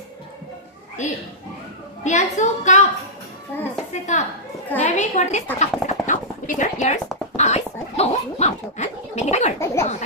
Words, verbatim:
E. Priyansu, cup. This is a cup. Very what is the cup? Now, repeat your ears, eyes, nose, mouth, and magnify word.